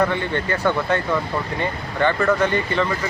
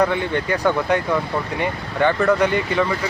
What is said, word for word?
ಅದರಲ್ಲಿ ವ್ಯತ್ಯಾಸ ಗೊತ್ತಾಯಿತು ಅಂದ್ಕೊಳ್ತೀನಿ. ರ್ಯಾಪಿಡೋದಲ್ಲಿ ಕಿಲೋಮೀಟರ್